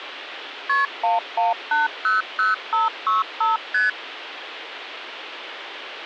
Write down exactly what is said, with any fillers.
(no speech)